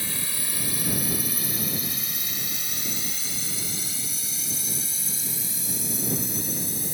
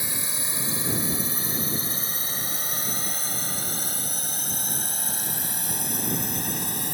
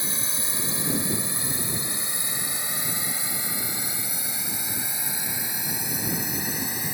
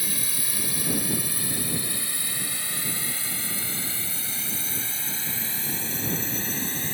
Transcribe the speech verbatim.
(no speech)